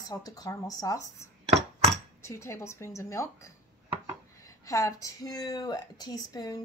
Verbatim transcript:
salted caramel sauce, two tablespoons of milk, have two teaspoons